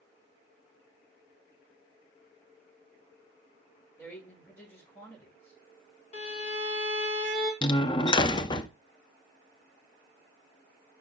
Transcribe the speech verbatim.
They're eaten in prodigious quantities.